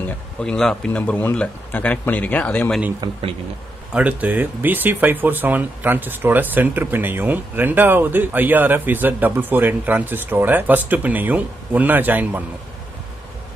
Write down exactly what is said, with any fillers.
ஓகேங்களா. பின் நம்பர் ஒன்ல நான் கனெக்ட் பண்ணிருக்கேன், அதே மாதிரி நீங்க கனெக்ட் பண்ணிக்கோங்க. அடுத்து B C five four seven டிரான்சிஸ்டரோட centre பின்னையும் ரெண்டாவது I R F Z four four N டிரான்சிஸ்டரோட first பின்னையும் ஒன்னா ஜாயின் பண்ணணும்.